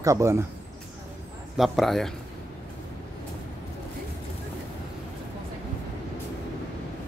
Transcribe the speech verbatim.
Cabana da praia.